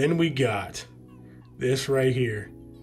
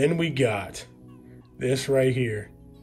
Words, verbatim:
Then we got this right here.